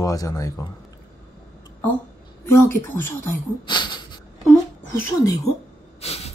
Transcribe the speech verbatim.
좋아하잖아 이거. 어? 왜 이렇게 고소하다 이거? 어머 고소한데 이거?